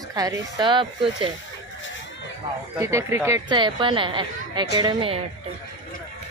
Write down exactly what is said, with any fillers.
खारी सब कुछ आहे. तिथे क्रिकेटचं हे पण आहे, अकॅडमी आहे वाटते.